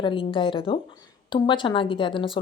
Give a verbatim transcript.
ಲಿಂಗ ಇರೋದು ತುಂಬ ಚೆನ್ನಾಗಿದೆ. ಅದನ್ನು ಸ್ವಲ್ಪ